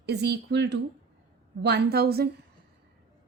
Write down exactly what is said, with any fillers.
is equal to one thousand